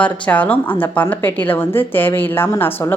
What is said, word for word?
பறிச்சாலும் அந்த பணப்பெட்டியில் வந்து தேவையில்லாமல் நான் சொல்ல